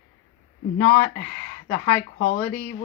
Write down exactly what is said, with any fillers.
not the high quality